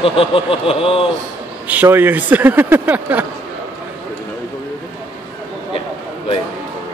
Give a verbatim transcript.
Show you. Yeah. Wait.